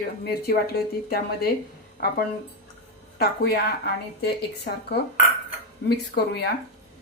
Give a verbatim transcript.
मिरची वाटली होती त्यामध्ये आपण टाकूया आणि ते एकसारखं मिक्स करूया।